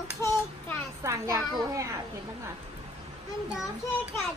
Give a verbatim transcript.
สั่งยาคูให้อาบกินบ้างค่ะมันจะช่วยกัด